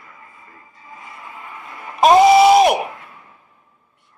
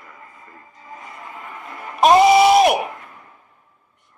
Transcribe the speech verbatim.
Oh!